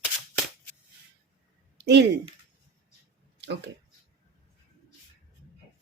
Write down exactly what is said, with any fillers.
Il. Okay.